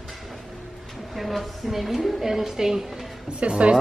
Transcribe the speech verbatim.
Aqui é o nosso cineminha, a gente tem sessões